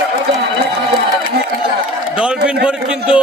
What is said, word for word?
dolphin Farid কিন্তু